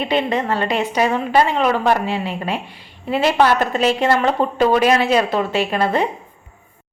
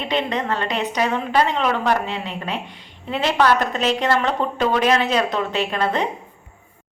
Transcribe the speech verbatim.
ഇട്ടുണ്ട്. നല്ല ടേസ്റ്റ് ആയതുകൊണ്ടിട്ടാണ് നിങ്ങളോടും പറഞ്ഞു തന്നേക്കണേ. ഇനി ഇതേ പാത്രത്തിലേക്ക് നമ്മൾ പുട്ടുപൊടിയാണ് ചേർത്ത് കൊടുത്തേക്കണത്.